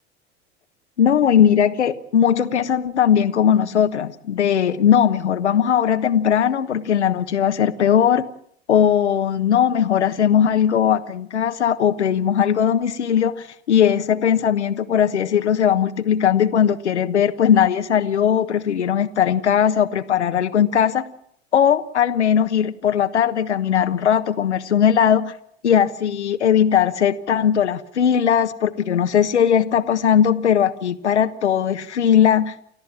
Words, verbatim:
No, y mira que muchos piensan también como nosotras, de no, mejor vamos ahora temprano porque en la noche va a ser peor, o no, mejor hacemos algo acá en casa o pedimos algo a domicilio y ese pensamiento, por así decirlo, se va multiplicando y cuando quieres ver, pues nadie salió, o prefirieron estar en casa o preparar algo en casa, o al menos ir por la tarde, caminar un rato, comerse un helado y así evitarse tanto las filas, porque yo no sé si allá está pasando, pero aquí para todo es fila.